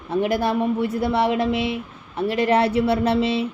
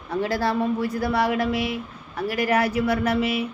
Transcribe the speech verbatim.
അങ്ങയുടെ നാമം പൂജിതമാകണമേ, അങ്ങയുടെ രാജ്യം വരണമേ,